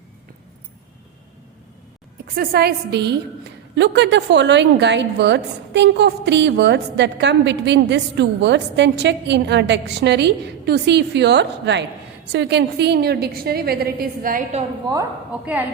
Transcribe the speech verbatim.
Exercise D. Look at the following guide words. Think of three words that come between these two words. Then check in a dictionary to see if you are right. So you can see in your dictionary whether it is right or what. Okay, I'll